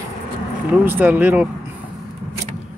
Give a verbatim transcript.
lose that little